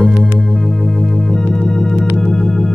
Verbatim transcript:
(no speech)